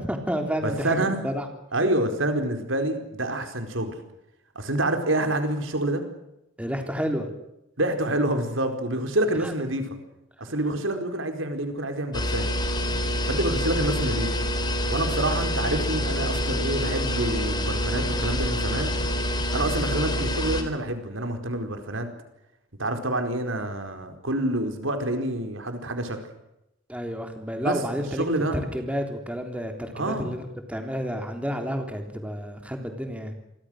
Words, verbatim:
فعلا دي بس حاجه انا مقتنعه. ايوه، بس انا بالنسبه لي ده احسن شغل. اصل انت عارف ايه احلى حاجه فيه في الشغل ده؟ ريحته حلوه. ريحته حلوه بالظبط، وبيخش لك الناس النظيفه. اصل اللي بيخش لك ده بيكون عايز يعمل ايه؟ بيكون عايز يعمل بس. فانت بيخش لك الناس النظيفه. وانا بصراحه انت عارفني انا اصلا ايه، بحب البرفانات والكلام ده من زمان. انا اصلا بكلمك في الشغل ده ان انا بحبه، ان انا مهتم بالبرفانات. انت عارف طبعا ايه، انا كل اسبوع تلاقيني حاطط حاجه شكل. ايوه واخد بالي. لا بس وبعدين انت ليك الشغل في ده التركيبات والكلام ده، التركيبات اللي انت اه كنت بتعملها ده عندنا على القهوه كانت بتبقى خربت الدنيا يعني.